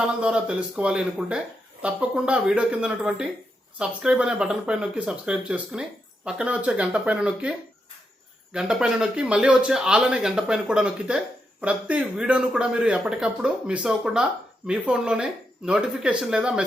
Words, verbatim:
channel ద్వారా తెలుసుకోవాలి అనుకుంటే తప్పకుండా వీడియో కింద ఉన్నటువంటి సబ్స్క్రైబ్ అనే బటన్ పైన నొక్కి సబ్స్క్రైబ్ చేసుకుని పక్కనే వచ్చే గంట పైన నొక్కి గంట పైన నొక్కి మళ్ళీ వచ్చే ఆల్ అనే గంట పైన కూడా నొక్కితే ప్రతి వీడియోను కూడా మీరు ఎప్పటికప్పుడు మిస్ అవ్వకుండా మీ ఫోన్లోనే నోటిఫికేషన్ లేదా